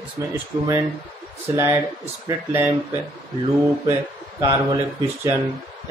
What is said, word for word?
इसमें instrument, slide, split lamp, loop, carbolic piston